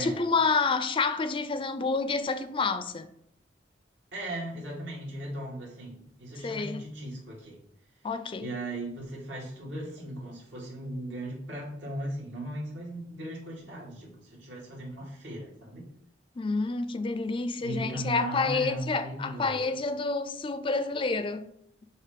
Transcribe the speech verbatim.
Tipo uma chapa de fazer hambúrguer, só que com alça. É, exatamente, redondo, assim. Isso chama-se de Sei. disco aqui. Ok. E aí você faz tudo assim, como se fosse um grande pratão, assim. Normalmente você faz em grande quantidade, tipo, se eu estivesse fazendo uma feira, sabe? Hum, que delícia, E fica gente. É a paetha, a maravilhoso. paella do sul brasileiro.